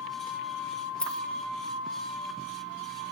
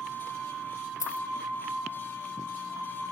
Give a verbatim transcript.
(no speech)